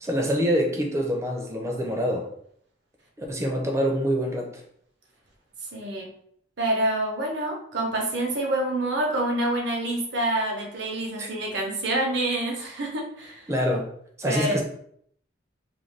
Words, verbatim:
O sea, la salida de Quito es lo más, lo más demorado. Así va a tomar un muy buen rato. Sí, pero bueno, con paciencia y buen humor, con una buena lista de playlists así de canciones. Claro. O sea, si es que, Pero